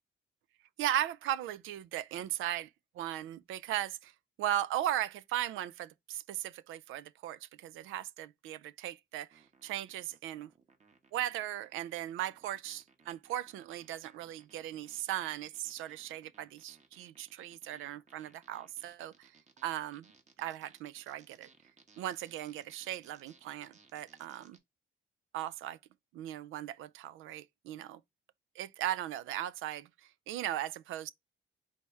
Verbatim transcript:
Yeah, I would probably do the inside one because, well, or I could find one for the specifically for the porch because it has to be able to take the changes in weather. And then my porch, unfortunately, doesn't really get any sun. It's sort of shaded by these huge trees that are in front of the house. So um, I would have to make sure I get it once again, get a shade loving plant. But um, also I could, you know, one that would tolerate, you know, it. I don't know, the outside, you know, as opposed